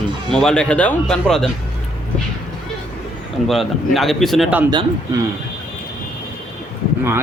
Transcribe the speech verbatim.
Mobile রেখে দাও, pan পরা দেন, প্যান পরা দেন, আগে পিছনে টান দেন। হুম